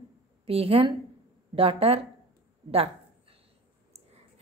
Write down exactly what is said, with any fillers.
peahen, daughter, duck.